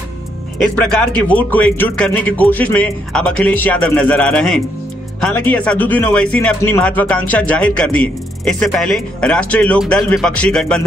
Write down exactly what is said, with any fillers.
इस प्रकार के वोट को एकजुट करने की कोशिश में अब अखिलेश यादव नजर आ रहे हैं। हालांकि असदुद्दीन ओवैसी ने अपनी महत्वाकांक्षा जाहिर कर दी। इससे पहले राष्ट्रीय लोकदल विपक्षी गठबंधन